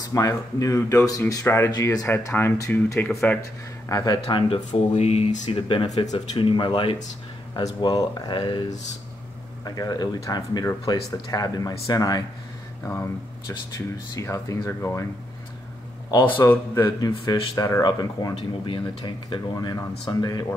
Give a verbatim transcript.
My new dosing strategy has had time to take effect. I've had time to fully see the benefits of tuning my lights, as well as I got it'll be time for me to replace the tab in my Senai, um, just to see how things are going. Also, the new fish that are up in quarantine will be in the tank. They're going in on Sunday or